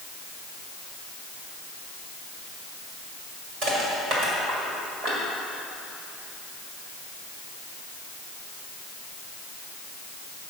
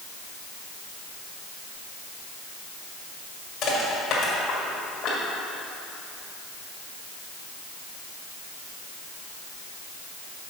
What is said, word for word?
(no speech)